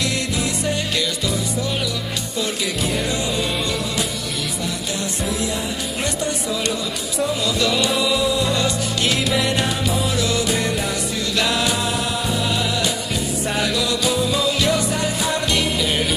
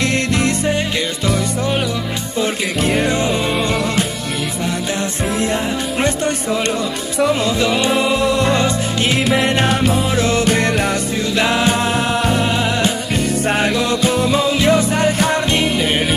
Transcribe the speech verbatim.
Y dice que estoy solo porque quiero mi fantasía. No estoy solo, somos dos. Y me enamoro de la ciudad. Salgo como un dios al jardín del